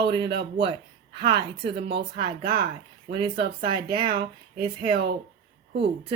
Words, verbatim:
holding it up what? High to the Most High God. When it's upside down, it's held who? To